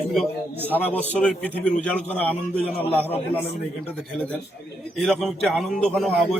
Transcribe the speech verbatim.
সারা বছরের পৃথিবীর উজাড় করা আনন্দ যেন আল্লাহ রাব্বুল আলামিন এইখানটাতে ঠেলে দেন, এইরকম একটি আনন্দ ঘন আবহাওয়া